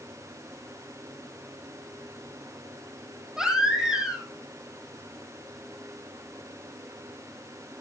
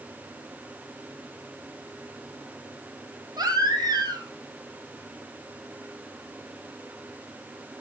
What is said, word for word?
(no speech)